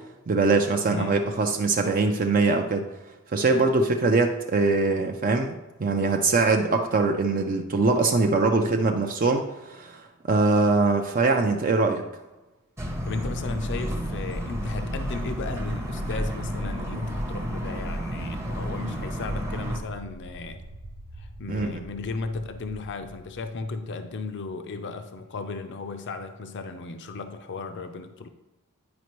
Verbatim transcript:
ببلاش مثلا، او هيبقى خصم سبعين في المية او كده. فشايف برضو الفكرة ديت آه، فاهم يعني هتساعد اكتر ان الطلاب اصلا يجربوا الخدمة بنفسهم. آه، فيعني انت ايه رأيك؟ طب انت مثلا شايف آه، انت هتقدم ايه بقى للاستاذ مثلا اللي انت هتروح له ده؟ يعني هو مش هيساعدك كده مثلا آه، م- من غير ما انت تقدم له حاجه، فانت شايف ممكن تقدم له ايه بقى في مقابل ان هو يساعدك مثلا وينشر لك الحوار بين الطلاب؟